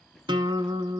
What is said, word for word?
(no speech)